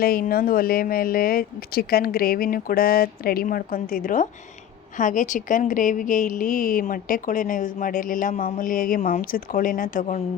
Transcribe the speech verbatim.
ಇನ್ನೊಂದು ಒಲೆ ಮೇಲೆ ಚಿಕನ್ ಗ್ರೇವಿನೂ ಕೂಡ ರೆಡಿ ಮಾಡ್ಕೊತಿದ್ರು. ಹಾಗೆ ಚಿಕನ್ ಗ್ರೇವಿಗೆ ಇಲ್ಲಿ ಮೊಟ್ಟೆ ಕೋಳಿನ ಯೂಸ್ ಮಾಡಿರಲಿಲ್ಲ, ಮಾಮೂಲಿಯಾಗಿ ಮಾಂಸದ ಕೋಳಿನ ತಗೊಂಡು